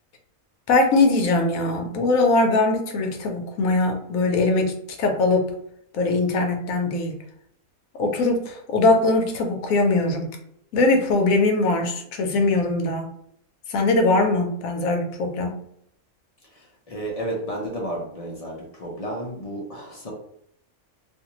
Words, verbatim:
Berk ne diyeceğim ya? Bu aralar ben bir türlü kitap okumaya böyle elime ki- kitap alıp böyle internetten değil oturup odaklanıp kitap okuyamıyorum. Böyle bir problemim var. Çözemiyorum da. Sende de var mı benzer bir problem? Ee, evet bende de var benzer bir problem. Bu